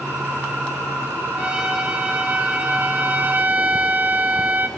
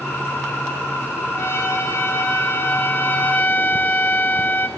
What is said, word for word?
(no speech)